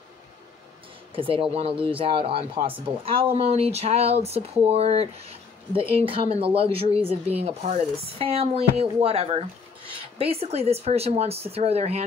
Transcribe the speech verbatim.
because they don't want to lose out on possible alimony, child support, the income and the luxuries of being a part of this family, whatever. Basically, this person wants to throw their hand